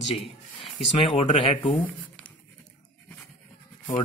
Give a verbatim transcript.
जे, इसमें ऑर्डर है टू,